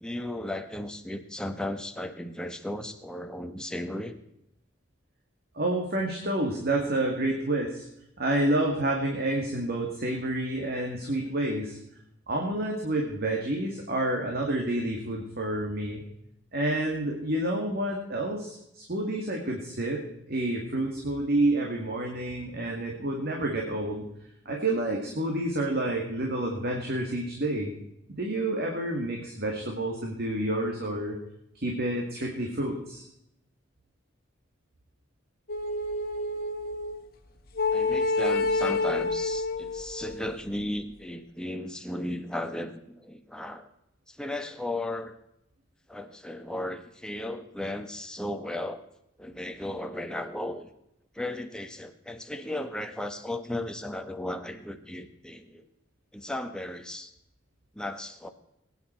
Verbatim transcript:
Do you like them sweet sometimes, like in French toast, or only savory? Oh, French toast, that's a great twist. I love having eggs in both savory and sweet ways. Omelets with veggies are another daily food for me. And you know what else? Smoothies, I could sip a fruit smoothie every morning and it would never get old. I feel like smoothies are like little adventures each day. Do you ever mix vegetables into yours or keep it strictly fruits? I mix them sometimes. It's secretly a green smoothie habit. Uh, Spinach or how to say, or kale blends so well with mango or pineapple. Rarely takes it. And speaking of breakfast, oatmeal is another one I could eat daily. And some berries, nuts.